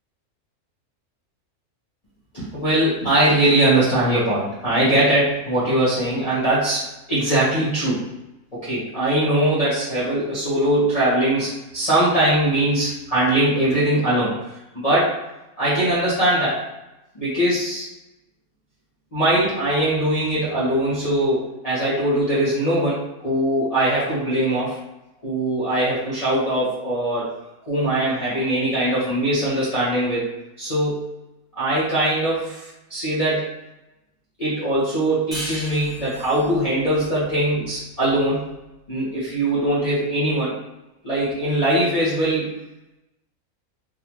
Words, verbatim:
Well, I really understand your point. I get at what you are saying, and that's exactly true. Okay, I know that several solo travelings sometimes means handling everything alone, but I can understand that because might I am doing it alone. So as I told you, there is no one who I have to blame off, who I have to shout off, or whom I am having any kind of misunderstanding with. So I kind of say that it also teaches me that how to handle the things alone, mm, if you don't have anyone. Like in life as well,